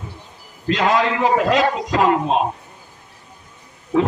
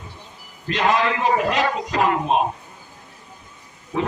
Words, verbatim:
बिहार में बहुत नुकसान हुआ।